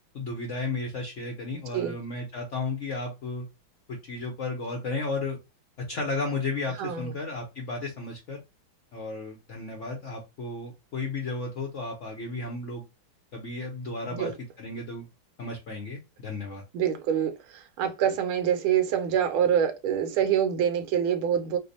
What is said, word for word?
दुविधाएँ मेरे साथ शेयर करी और जी। मैं चाहता हूँ कि आप कुछ चीज़ों पर गौर करें और अच्छा लगा मुझे भी आपसे हाँ। सुनकर, आपकी बातें समझकर और धन्यवाद। आपको कोई भी ज़रूरत हो तो आप आगे भी हम लोग कभी अब दोबारा जी। बातचीत करेंगे तो समझ पाएँगे। धन्यवाद। बिल्कुल, आपका समय जैसे समझा और अ, सहयोग देने के लिए बहुत-बहुत